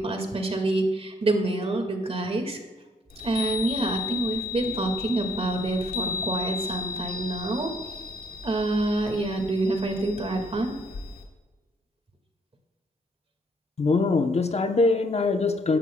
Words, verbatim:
especially the male, the guys. And yeah, I think we've been talking about it for quite some time now. Uh, yeah, do you have anything to add on? No, no, no. Just at the end, I just